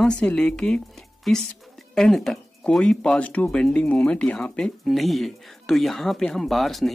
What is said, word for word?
यहाँ से लेके इस एंड तक कोई पॉजिटिव बेंडिंग मोमेंट यहाँ पे नहीं है, तो यहाँ पे हम बार्स नहीं